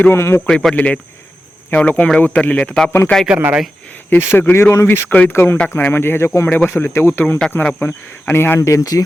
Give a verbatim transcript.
रोण मोकळी पडलेली आहेत, ह्यावेळेला कोंबड्या उतरलेल्या आहेत. आता आपण काय करणार आहे, हे सगळी रोण विस्कळीत करून टाकणार आहे. म्हणजे ह्या ज्या कोंबड्या बसवल्यात त्या उतरवून टाकणार आपण आणि ह्या अंड्यांची